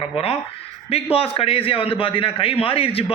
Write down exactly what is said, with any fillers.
போகிறோம். Big pass கடைசியாக வந்து பார்த்தீங்கன்னா கை மாறிடுச்சுப்பா.